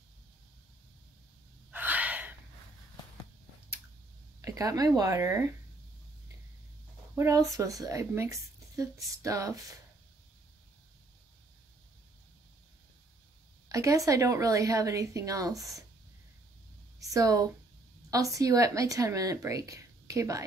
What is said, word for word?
I got my water. What else was it? I mixed the stuff. I guess I don't really have anything else. So I'll see you at my ten minute break. Okay, bye.